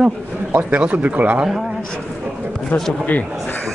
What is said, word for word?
어, 내가 손들 걸. 아, 그렇죠, 거기.